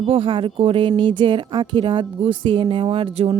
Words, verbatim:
ব্যবহার করে নিজের আখিরাত গুছিয়ে নেওয়ার জন্য